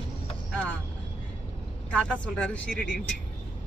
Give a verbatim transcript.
தாத்தா சொல்றாரு ஷீரடின்ட்டு.